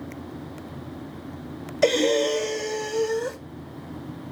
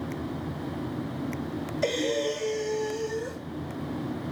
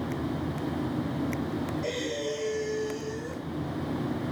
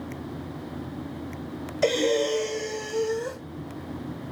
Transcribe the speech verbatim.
(no speech)